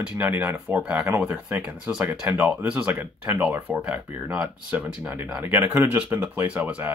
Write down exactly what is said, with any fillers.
seventeen ninety-nine a four pack. I don't know what they're thinking. This is like a ten dollar. This is like a ten dollar four pack beer, not seventeen ninety-nine. Again, it could have just been the place I was at.